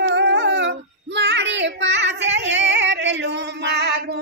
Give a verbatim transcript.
મારી પાસે એટલું માગું